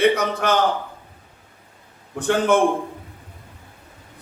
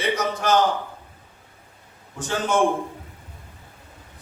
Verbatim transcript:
एक आमचा भूषण भाऊ